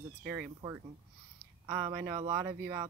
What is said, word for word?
It's very important. Um, I know a lot of you out